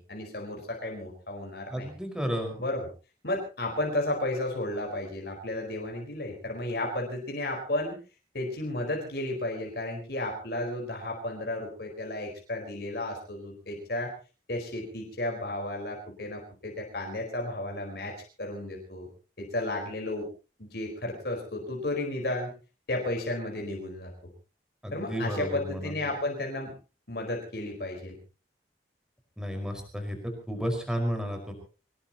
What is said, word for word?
आणि समोरचा काही मोठा होणार नाही. अगदी खरं. बरोबर. मग आपण तसा पैसा सोडला पाहिजे. आपल्याला देवाने दिलंय, तर मग या पद्धतीने आपण त्याची मदत केली पाहिजे. कारण की आपला जो दहा पंधरा रुपये त्याला एक्स्ट्रा दिलेला असतो, जो त्याच्या त्या शेतीच्या भावाला कुठे ना कुठे त्या कांद्याच्या भावाला मॅच करून देतो. त्याचा लागलेलं जे खर्च असतो, तो तरी निदान त्या पैशांमध्ये निघून जातो. तर अगदी मग अशा बरोबर पद्धतीने म्हणालात. आपण त्यांना मदत केली पाहिजे. नाही मस्त. हे तर खूपच छान म्हणालात तुम्ही.